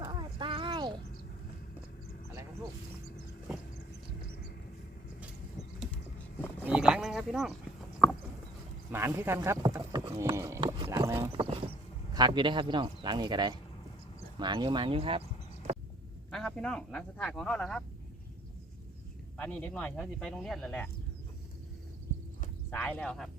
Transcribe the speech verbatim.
ไปอะไรครับลูกมีอีกหลังนึงครับพี่น้องหมานคือกันครับนี่หลังนึงคักอยู่ได้ครับพี่น้องหลังนี้ก็ได้หมานอยู่หมานอยู่ครับนะครับพี่น้องหลังสุดท้ายของเขาแล้วครับป่านนี้เด็กหน่อยเขาสิไปโรงเรียนแล้วแหละสายแล้วครับ